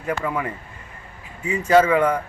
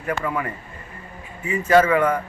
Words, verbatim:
त्याप्रमाणे तीन चार वेळा